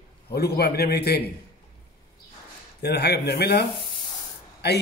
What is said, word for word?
هقول لكم بقى بنعمل ايه تاني. تاني حاجه بنعملها